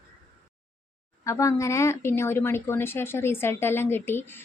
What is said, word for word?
അപ്പോൾ അങ്ങനെ പിന്നെ ഒരു മണിക്കൂറിന് ശേഷം റിസൾട്ട് എല്ലാം കിട്ടി.